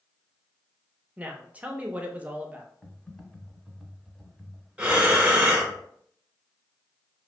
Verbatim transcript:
Now, tell me what it was all about.